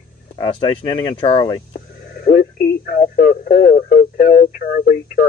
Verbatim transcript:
Uh, station ending in Charlie. Whiskey Alpha four, Hotel Charlie Charlie.